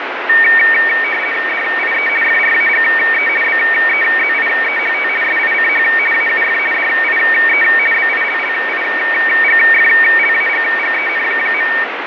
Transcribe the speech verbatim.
(no speech)